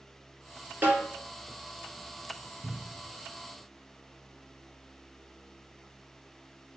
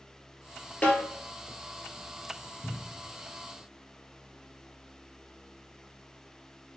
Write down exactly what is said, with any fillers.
(no speech)